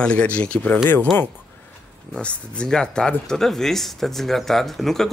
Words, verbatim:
Uma ligadinha aqui pra ver o ronco. Nossa, tá desengatado toda vez, tá desengatado. Eu nunca